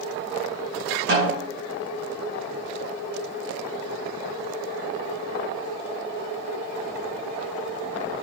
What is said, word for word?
(no speech)